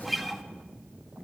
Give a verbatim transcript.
(no speech)